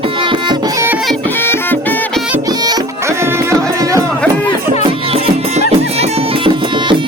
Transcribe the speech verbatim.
(no speech)